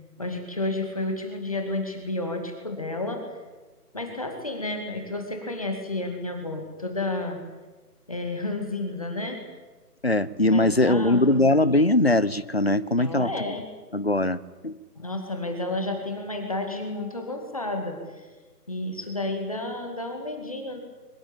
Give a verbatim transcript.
Acho que hoje foi o último dia do antibiótico dela, mas tá assim, né? É que você conhece a minha avó, toda é, ranzinza, né? É, e, Mas mas é, eu lembro tá. dela bem enérgica, né? Como é que ela Ela tá é. agora? Nossa, mas ela já tem uma idade muito avançada. E isso daí dá, dá um medinho, né?